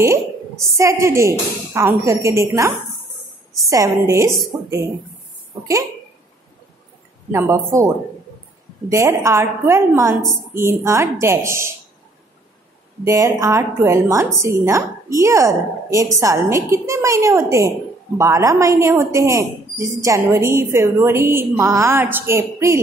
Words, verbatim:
Saturday count करके देखना, seven days होते हैं. Okay. Number four, there are twelve months in a dash. There are twelve months in a year. एक साल में कितने महीने होते हैं? बारह महीने होते हैं. जैसे जनवरी, फरवरी, मार्च, अप्रैल.